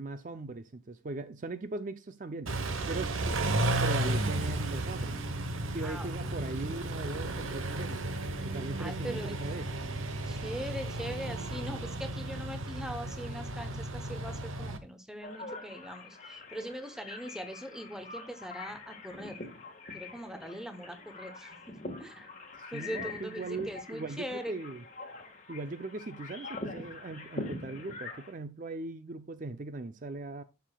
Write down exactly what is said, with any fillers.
más hombres, entonces juega, son equipos mixtos también, pero sí prevalecen los hombres. Si hoy juega por ahí uno o dos o tres mujeres, y también Ay, pero presionan otra vez. chévere, chévere, así, no, pues que aquí yo no me he fijado así en las canchas, casi el básquet como que no se ve mucho que digamos, pero sí me gustaría iniciar eso igual que empezar a, a correr, quiero como agarrarle el amor a correr. No sé, Sí, todo el mundo me dice que igual, es muy igual yo creo chévere. que, igual yo creo que si tú sales a, a, a encontrar el grupo, aquí por ejemplo hay grupos de gente que también sale a,